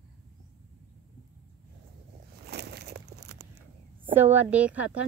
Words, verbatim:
สวัสดีค่ะท่าน